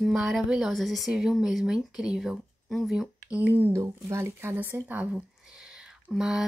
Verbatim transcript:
maravilhosas. Esse vinho mesmo é incrível. Um vinho lindo, vale cada centavo. Mas